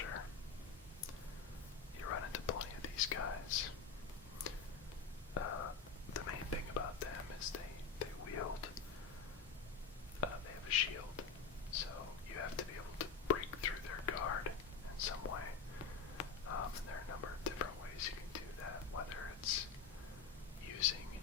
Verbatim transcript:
You run into plenty of these guys. Uh, the main thing about them is they, they wield, uh, they have a shield, so you have to be able to break through their guard in some way. Um, and there are a number of different ways you can do that, whether it's using